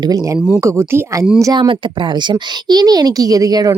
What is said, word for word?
ഒടുവിൽ ഞാൻ മൂക്ക് കുത്തി അഞ്ചാമത്തെ പ്രാവശ്യം ഇനി എനിക്ക് ഗതികേടുണ്ട്